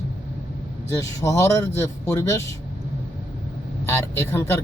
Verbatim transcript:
যে শহরের যে পরিবেশ আর এখানকার